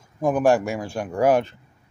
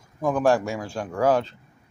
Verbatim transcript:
Welcome back, Beamer Sun Garage.